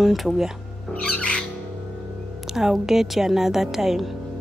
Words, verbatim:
I'll get you another time.